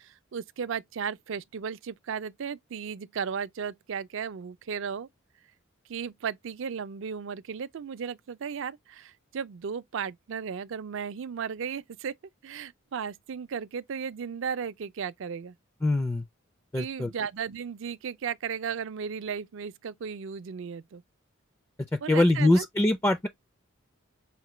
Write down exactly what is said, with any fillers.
उसके बाद चार फेस्टिवल चिपका देते हैं, तीज, करवा चौथ, क्या-क्या भूखे रहो कि पति के लंबी उम्र के लिए। तो मुझे लगता था यार, जब दो पार्टनर हैं, अगर मैं ही मर गई ऐसे फास्टिंग करके, तो ये ज़िंदा रह के क्या करेगा? हुँ, कि बिल्कुल। ज़्यादा दिन जी के क्या करेगा अगर मेरी लाइफ में इसका कोई यूज़ नहीं है तो। अच्छा, और केवल रहता है ना। यूज़ के लिए पार्टनर